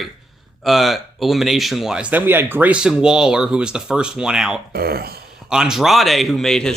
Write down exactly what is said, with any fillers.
uh, elimination-wise. Then we had Grayson Waller, who was the first one out. Ugh. Andrade, who made his